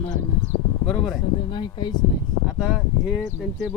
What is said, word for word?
बरोबर आहे? नाही, काहीच नाही. आता हे त्यांचे